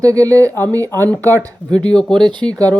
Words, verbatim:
বলতে গেলে আমি আনকাট ভিডিও করেছি, কারণ